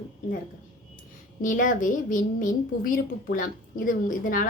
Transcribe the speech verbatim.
இருக்கு. நிலவு, விண்மீன், புவியிருப்பு புலம் இது இதனால்